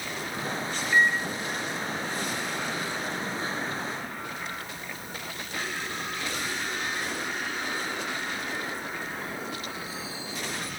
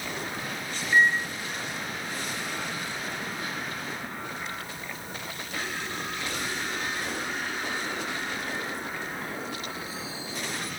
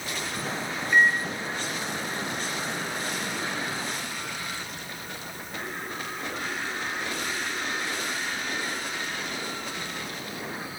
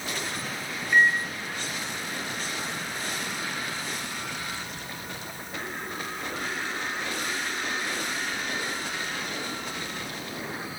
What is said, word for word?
(no speech)